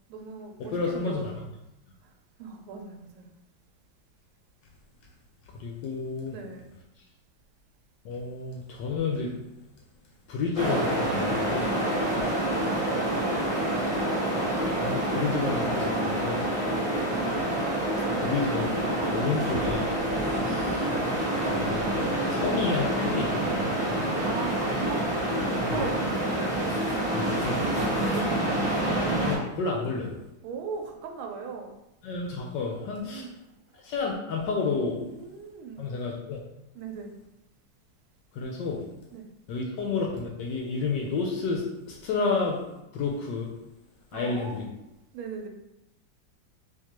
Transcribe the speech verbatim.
너무 오페라 멋있게 승관잖아요. 아 맞아요 맞아요. 그리고 네. 어 저는 이제 브리즈가 별로 안 걸려요. 오 가깝나 봐요. 네, 잠깐 한 시간 안팎으로 음. 하면 돼가지고 네네. 그래서 네. 여기 처음으로 보면 여기 이름이 노스 스트라브로크 아일랜드. 네네네.